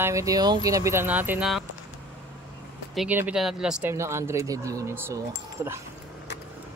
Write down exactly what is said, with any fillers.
Ito yung kinabitan natin na ito yung kinabitan natin last time ng Android head unit. So ito na.